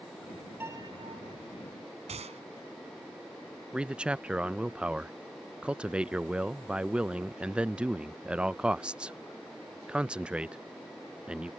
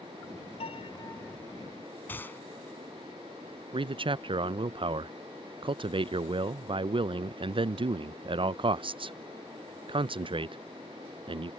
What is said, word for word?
Read the chapter on willpower. Cultivate your will by willing and then doing at all costs. Concentrate, and you